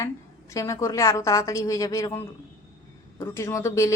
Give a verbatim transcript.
ফ্রেমে করলে আরও তাড়াতাড়ি হয়ে যাবে, এরকম রুটির মতো বেলে